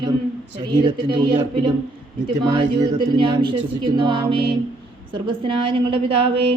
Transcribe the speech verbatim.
ശരീരത്തിന്റെ ഉയർപ്പിലും നിത്യമായ ജീവിതത്തിൽ ഞാൻ വിശ്വസിക്കുന്നു. ആമേൻ. സ്വർഗ്ഗസ്ഥനായ ഞങ്ങളുടെ പിതാവേ,